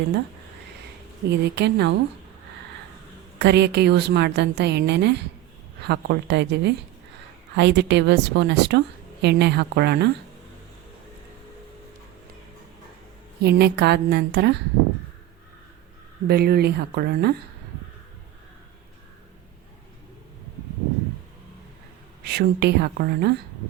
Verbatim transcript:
ಇದಕ್ಕೆ ನಾವು ಕರಿಯೋಕ್ಕೆ ಯೂಸ್ ಮಾಡಿದಂಥ ಎಣ್ಣೆನೇ ಹಾಕ್ಕೊಳ್ತಾ ಇದ್ದೀವಿ. ಐದು ಟೇಬಲ್ ಸ್ಪೂನಷ್ಟು ಎಣ್ಣೆ ಹಾಕ್ಕೊಳ್ಳೋಣ. ಎಣ್ಣೆ ಕಾದ ನಂತರ ಬೆಳ್ಳುಳ್ಳಿ ಹಾಕ್ಕೊಳ್ಳೋಣ. ಶುಂಠಿ ಹಾಕ್ಕೊಳ್ಳೋಣ.